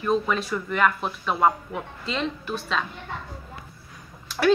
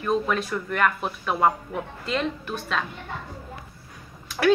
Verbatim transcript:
yo, connaît cheveux à faut tout temps ou à propre tout ça.